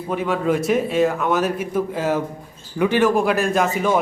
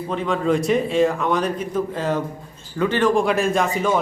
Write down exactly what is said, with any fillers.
পরিমাণ রয়েছে আমাদের কিন্তু লুটিনো কোকাটেল যা ছিল